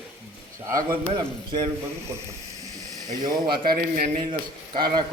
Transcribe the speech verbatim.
ಆಗೋದ್ಮೇಲೆ ಸೇರು ಬಂದು ಕೊಟ್ಬಿಟ್ಟು ಅಯ್ಯೋ ವಾತಾವರಣ ನೆನ್ನೆಯಿಂದ ಖಾರ